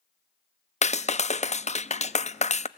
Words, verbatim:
(no speech)